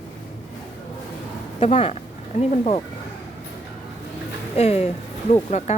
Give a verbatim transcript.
แต่ว่าอันนี้มันบอกเออลูกละเก้า